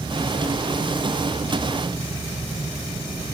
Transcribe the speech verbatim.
(no speech)